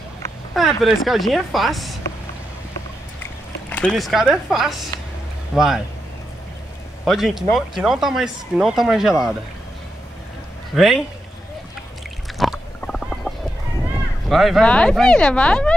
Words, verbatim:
Ah, pela escadinha é fácil. Pela escada é fácil. Vai. Pode vir, que não, que não tá mais, que não tá mais gelada. Vem. Vai, vai, vai, vai. Vai, filha, vai, vai.